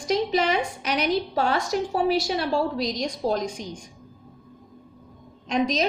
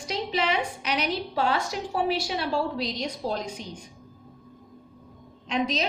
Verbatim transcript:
Existing plans and any past information about various policies and their